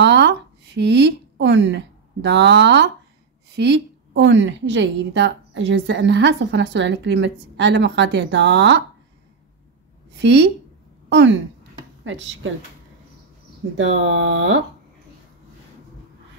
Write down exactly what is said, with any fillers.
دافئ دافئ جيد. إذا جزأناها سوف نحصل على كلمة على مقاطع دا في أن بهذا الشكل. دا